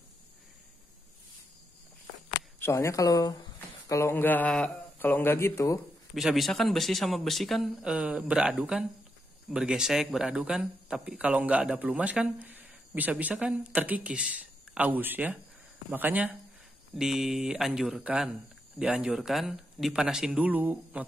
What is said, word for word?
Soalnya kalau kalau enggak kalau enggak gitu, bisa-bisa kan besi sama besi kan e, beradu kan, bergesek, beradu kan. Tapi kalau enggak ada pelumas kan bisa-bisa kan terkikis, aus ya. Makanya dianjurkan, dianjurkan dipanasin dulu